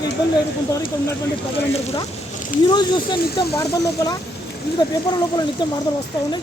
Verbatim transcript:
ఇబ్బందులు ఎదుర్కొంటారు ఇక్కడ ఉన్నటువంటి ప్రజలందరూ కూడా. ఈరోజు చూస్తే నిత్యం వార్తల లోపల వివిధ పేపర్ల లోపల నిత్యం వార్తలు వస్తూ ఉన్నాయి.